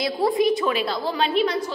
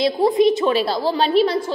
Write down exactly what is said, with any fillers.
बेवकूफ़ ही छोड़ेगा, वो मन ही मन